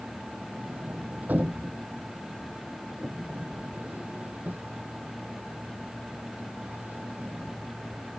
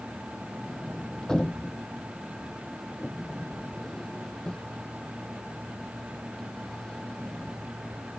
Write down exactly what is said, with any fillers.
(no speech)